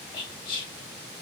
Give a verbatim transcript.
H.